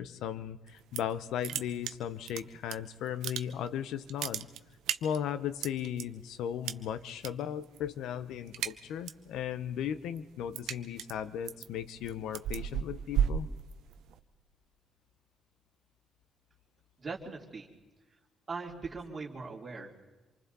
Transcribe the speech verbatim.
Some bow slightly, some shake hands firmly, others just nod. Small habits say so much about personality and culture. And do you think noticing these habits makes you more patient with people? Definitely. I've become way more aware.